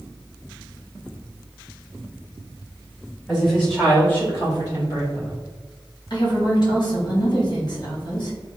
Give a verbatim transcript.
as if his child should comfort him, Bertha. I have remarked also another thing, said Athos.